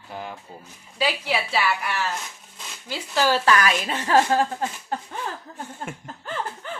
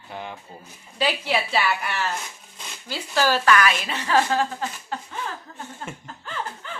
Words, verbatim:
ครับผมได้เกียรติจากอ่ามิสเตอร์ตายนะ